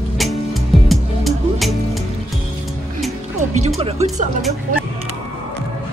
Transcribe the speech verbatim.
Oh, video ko na utsa lang ako.